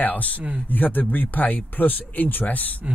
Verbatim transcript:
else, mm. you have to repay plus interest. Mm.